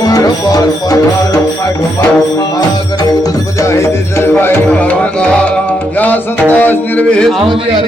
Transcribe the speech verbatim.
बारंबार पाठार महागणपती आहे ते जय वाय या संतास निर्विहेस